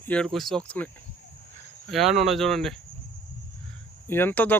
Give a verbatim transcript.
ఏడుకు వచ్చి తొక్కుతున్నాయి. ఏమన్నా ఉన్నాయి చూడండి, ఎంత దొక్క